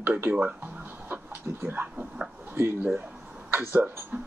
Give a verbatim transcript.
Beggewa il cristal.